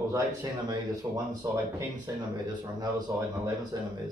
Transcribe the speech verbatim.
It was eight centimetres for one side, ten centimetres for another side, and eleven centimetres.